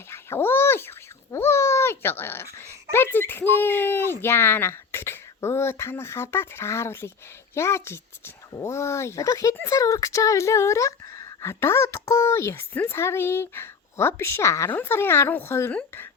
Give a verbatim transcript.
Ой, ой, байж тэгнэ яана. Өө та нар хадаа тэр хааруулыг яаж идэж байна? Ой. Одоо хэдэн сар өрөх гэж байгаа вэ өөрөө? Одоо удахгүй ёсон сарын угаа биш арван сарын арван хоёр нь